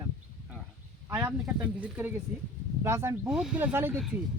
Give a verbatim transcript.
আজ আপনার ক্ষেত্রে আমি ভিজিট করে গেছি, প্লাস আমি বহুতগুলো জালি দেখছি